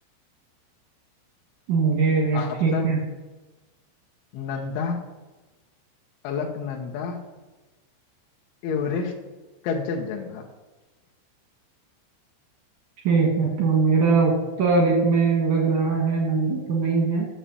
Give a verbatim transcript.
ठीक है। अफसर, नंदा, अलकनंदा, एवरेस्ट, कंचनजंगा। ठीक है, तो मेरा उत्तर इसमें लग रहा है नंबर तो नहीं है।